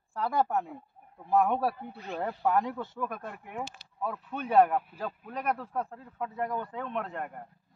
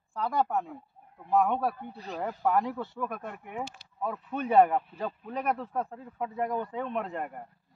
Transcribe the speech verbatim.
सादा पानी, तो माहो का कीट जो है पानी को सोख करके और फूल जाएगा। जब फूलेगा तो उसका शरीर फट जाएगा, वो सही मर जाएगा।